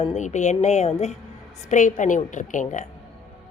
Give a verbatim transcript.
வந்து இப்போ எண்ணெயை வந்து ஸ்ப்ரே பண்ணி விட்ருக்கேங்க.